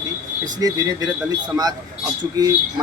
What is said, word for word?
इसलिए धीरे धीरे दलित समाज अब चूँकि